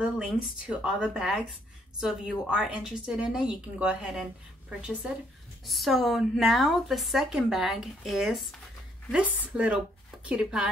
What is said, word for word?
the links to all the bags, so if you are interested in it, you can go ahead and purchase it. So now the second bag is this little cutie pie.